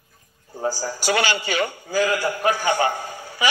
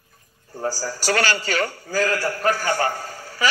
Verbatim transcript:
ल सर। शुभ नाम के हो? मेरो झक्कड थापा।